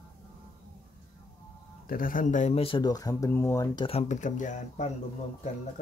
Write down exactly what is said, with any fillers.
แต่ถ้าท่านใดไม่สะดวกทำเป็นมวลจะทำเป็นกำยานปั้นรวมๆกันแล้วก็